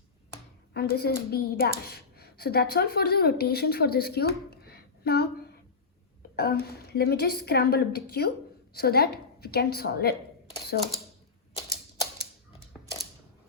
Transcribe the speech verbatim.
and this is B dash. So that's all for the rotations for this cube. Now uh, let me just scramble up the cube so that we can solve it. So